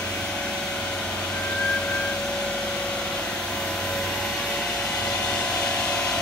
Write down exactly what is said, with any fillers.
(no speech)